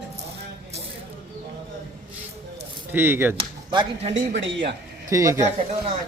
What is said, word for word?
ਠੀਕ ਹੈ ਜੀ। ਬਾਕੀ ਠੰਡੀ ਬੜੀ ਆ। ਠੀਕ ਹੈ।